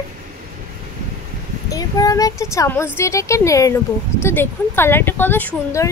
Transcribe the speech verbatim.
এরপর আমি একটা চামচ দিয়ে এটাকে নেড়ে নেবো। তো দেখুন কালারটা কত সুন্দর